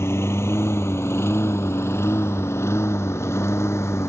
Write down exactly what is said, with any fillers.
(no speech)